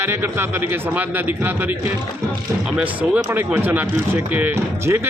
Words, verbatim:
કાર્યકર્તા તરીકે, સમાજના દીકરા તરીકે અમે સૌએ પણ એક વચન આપ્યું છે કે જે